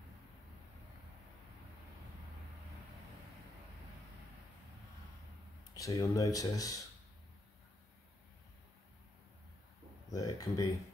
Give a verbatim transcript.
So you'll notice that it can be